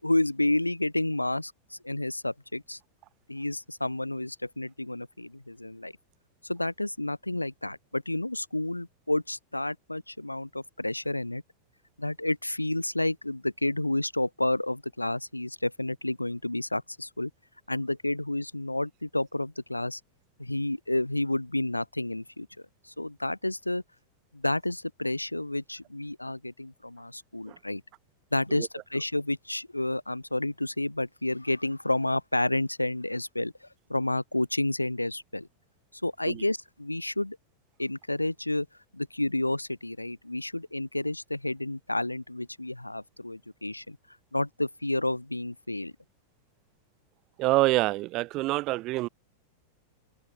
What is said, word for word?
who is barely getting marks in his subjects, he is someone who is definitely going to fail his in life. So that is nothing like that. But you know, school puts that much amount of pressure in it that it feels like the kid who is topper of the class, he is definitely going to be successful, and the kid who is not the topper of the class, he uh, he would be nothing in future. So that is the that is the pressure which we are getting from our school, right? That is the Yeah. pressure which, uh, I'm sorry to say, but we are getting from our parents end as well, from our coachings end as well. So I guess Yes. we should encourage uh, the curiosity, right? We should encourage the hidden talent which we have through education, not the fear of being failed. Oh yeah, I could not agree more.